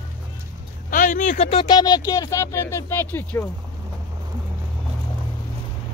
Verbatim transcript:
Ai, Mica, tu também queres aprender peticio?